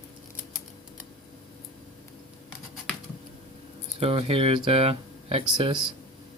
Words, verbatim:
So here's the excess.